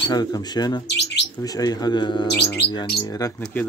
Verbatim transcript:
حاجة كمشانة، مفيش أي حاجة يعني راكنة كده.